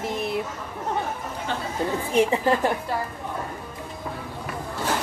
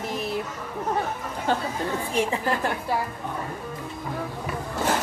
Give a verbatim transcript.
Let's eat.